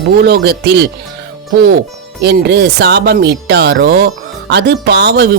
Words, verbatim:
பூலோகத்தில் போ என்று சாபம் இட்டாரோ அது பாவ